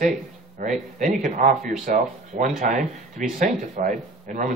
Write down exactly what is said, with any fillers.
saved. All right? Then you can offer yourself one time to be sanctified. And Romans